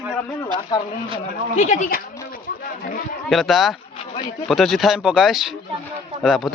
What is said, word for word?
Kita ta, foto si time po guys.